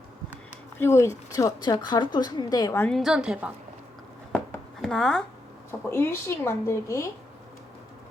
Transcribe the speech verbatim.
그리고 이제 저, 제가 가루풀 샀는데 완전 대박. 하나, 자꾸 일식 만들기.